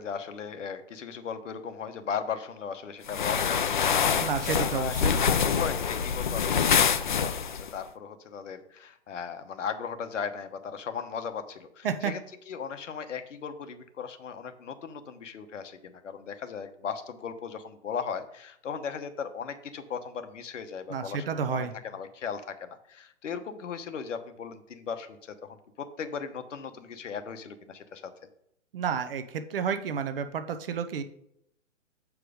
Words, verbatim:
যে আসলে অ্যা কিছু, কিছু গল্প এরকম হয় যে বারবার শুনলেও আসলে সেটার রসটা না সেটা তো আসলে তারপরে হচ্ছে তাদের অ্যা মানে আগ্রহটা যায় নাই বা তারা সমান মজা পাচ্ছিল। সেক্ষেত্রে কি অনেক সময় একই গল্প রিপিট করার সময় অনেক নতুন, নতুন বিষয় উঠে আসে কিনা? কারণ দেখা যায় বাস্তব গল্প যখন বলা হয়, তখন দেখা যায় তার অনেক কিছু প্রথম বার মিস হয়ে যায় বা না বলার সেটা সময় তো মনে হয়। থাকে না বা খেয়াল থাকে না। তো এরকম কি হয়েছিল যে আপনি বললেন তিন বার শুনছেন, তখন কি প্রত্যেকবারই নতুন, নতুন কিছু এড হয়েছিল কিনা সেটার সাথে? না এক্ষেত্রে হয় কি মানে ব্যাপারটা ছিল কি